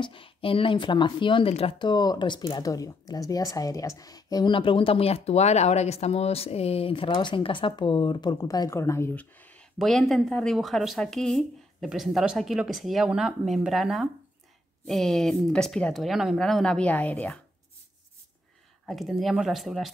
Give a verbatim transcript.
en la inflamación del tracto respiratorio, de las vías aéreas. Es una pregunta muy actual ahora que estamos eh, encerrados en casa por, por culpa del coronavirus. Voy a intentar dibujaros aquí, representaros aquí lo que sería una membrana eh, respiratoria, una membrana de una vía aérea. Aquí tendríamos las células